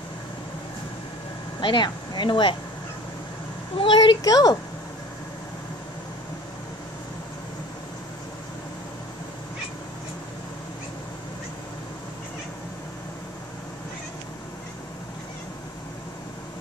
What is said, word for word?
Lay down. You're in the way. Well, where'd it go?